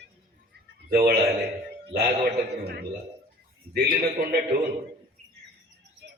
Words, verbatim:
जवळ आले, लाज वाटत नाही तुला? दिली ना कोंडा ठेवून.